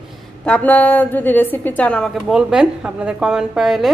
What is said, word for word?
তো আপনারা যদি রেসিপি চান আমাকে বলবেন, আপনাদের কমেন্ট পাইলে